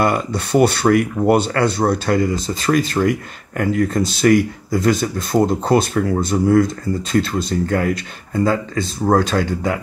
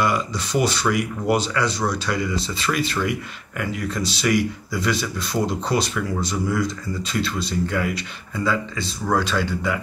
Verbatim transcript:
Uh, the four three was as rotated as the three three, and you can see the visit before the core spring was removed and the tooth was engaged, and that is rotated that